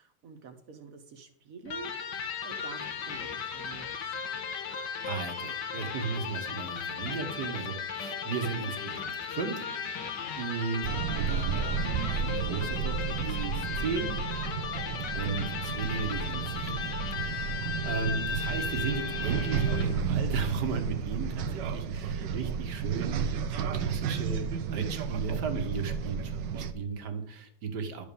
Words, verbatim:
Und ganz besonders die Spiele, äh, da verbringen wir damit. Also, jetzt muss ich wissen, was über meine Familie erzählen. Also, wir sind insgesamt fünf. Hm, eine große Tochter, die ist zehn und Zwillinge, die sind sieben. Ähm, das heißt, die sind jetzt endlich auch im Alter, wo man mit ihnen tatsächlich richtig schön so klassische Brettspiele, Familienspiele spielen kann, die durchaus